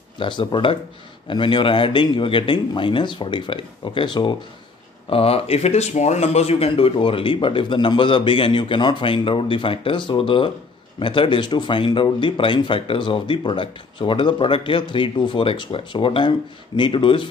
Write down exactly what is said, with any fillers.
That's the product. And when you're adding, you're getting minus forty-five. Okay, so uh, if it is small numbers, you can do it orally. But if the numbers are big and you cannot find out the factors, so the method is to find out the prime factors of the product. So what is the product here? three two four x square. So what I need to do is